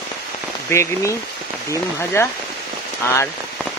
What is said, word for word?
বেগনি, ডিম ভাজা আর